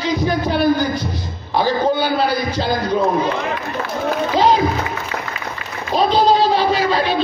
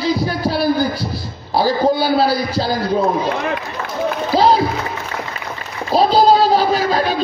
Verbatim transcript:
Challenge দিচ্ছিস, আগে কল্যাণ ব্যানার্জির চ্যালেঞ্জ গ্রহণ কর। কত বড় বাপের বেটা